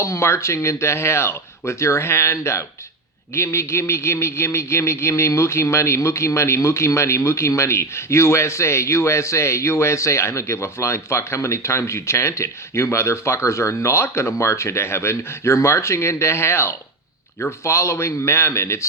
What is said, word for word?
marching into hell with your hand out. Gimme, gimme, gimme, gimme, gimme, gimme, mookie money, mookie money, mookie money, mookie money. U S A, U S A, U S A. I don't give a flying fuck how many times you chant it. You motherfuckers are not going to march into heaven. You're marching into hell. You're following Mammon. It's